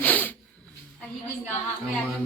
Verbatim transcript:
Ahigin nga, kaya